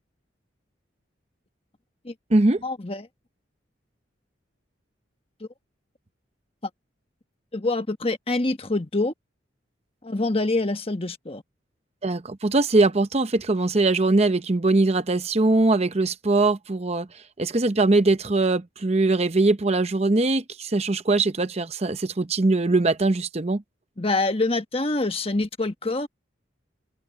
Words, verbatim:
Et Mmh mh. grand verre d'eau, enfin, de boire à peu près un litre d'eau avant d'aller à la salle de sport. D'accord. Pour toi, c'est important, en fait, de commencer la journée avec une bonne hydratation, avec le sport pour, heu est-ce que ça te permet d'être, heu, plus réveillé pour la journée? Q ça change quoi chez toi de faire ça cette routine, heu, le matin, justement? Bah, le matin, heu, ça nettoie le corps